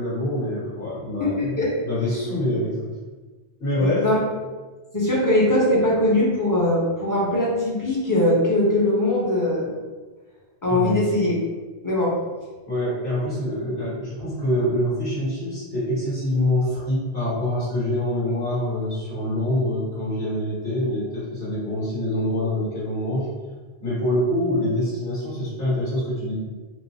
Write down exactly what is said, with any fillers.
L'amour, mais ouais, on m'a on m'avait saoulé avec ça. Mais bref. Non, c'est sûr que l'Écosse n'est pas connue pour, heu, pour un plat typique, heu, que que le monde, heu, a envie Mmh. d'essayer. Mais bon. Ouais et en plus le le la je trouve que leur fish and chips est excessivement frit par rapport à ce que j'ai en mémoire, heu, sur Londres, heu, quand j'y avais été, mais peut-être que ça dépend aussi des endroits dans lesquels on mange. Mais pour le coup, les destinations, c'est super intéressant ce que tu dis.